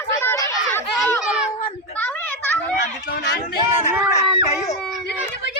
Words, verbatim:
Tahu tahu. Kayu.